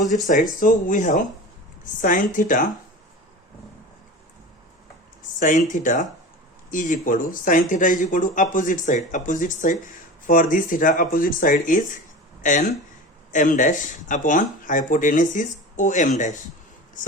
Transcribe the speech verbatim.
opposite side, so we have sin theta sin theta is equal to sin theta is equal to opposite side opposite side for this theta opposite side is n m dash upon hypotenuse is O m dash.